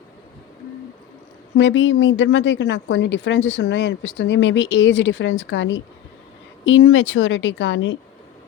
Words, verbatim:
Maybe మీ ఇద్దరి మధ్య ఇక్కడ నాకు కొన్ని డిఫరెన్సెస్ ఉన్నాయి అనిపిస్తుంది. మేబీ ఏజ్ డిఫరెన్స్ కానీ, ఇన్‌మెచ్యూరిటీ కానీ,